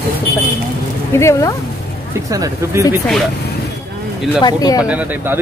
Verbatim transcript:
இது எவ்வளோ? Six hundred fifty rupees கூட. இல்ல போட்டோ பட்டியாலா டைப்